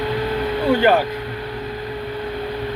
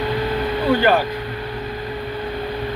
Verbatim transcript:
Ну як?